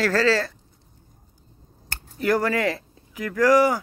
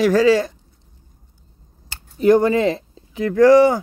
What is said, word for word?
फेरि यो पनि टिप्यो।